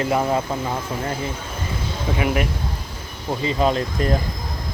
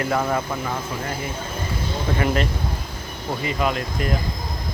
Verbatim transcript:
ਪਹਿਲਾਂ ਦਾ ਆਪਾਂ ਨਾਂ ਸੁਣਿਆ ਸੀ ਬਠਿੰਡੇ, ਉਹੀ ਹਾਲ ਇੱਥੇ ਆ।